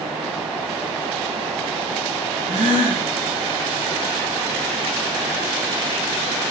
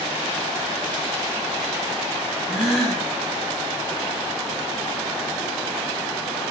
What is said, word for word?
(no speech)